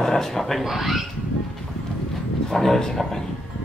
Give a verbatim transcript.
Teraz kapeli. Wspaniale się kapeli.